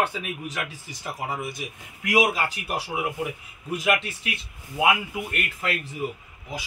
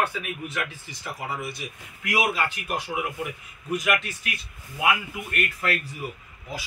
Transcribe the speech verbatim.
Percent এই গুজরাটি স্টিচটা করা রয়েছে পিওর গাছি তসরের ওপরে Gujarati stitch one two eight five zero.